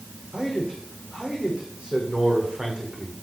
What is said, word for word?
Hide it, hide it, said Nora frantically.